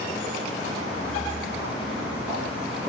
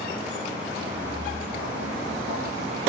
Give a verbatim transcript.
(no speech)